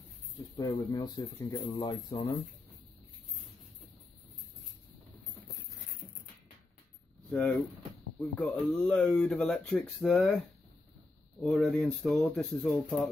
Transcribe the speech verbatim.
Just bear with me, I'll see if I can get a light on them. So we've got a load of electrics there already installed. This is all part of